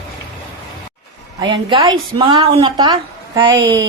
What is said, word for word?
Ayan guys, mga unata kay